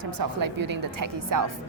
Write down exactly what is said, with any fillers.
in terms of like building the tech itself.